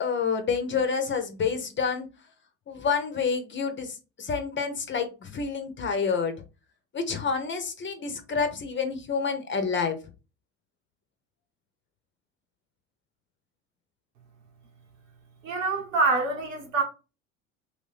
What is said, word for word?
uh, dangerous as based on one vague dis- sentence like feeling tired, which honestly describes even human alive. You know, the irony is that